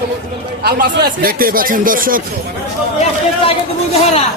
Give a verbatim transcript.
দেখতে পাচ্ছেন দর্শক।